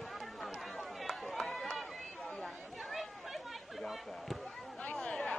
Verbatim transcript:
Without that.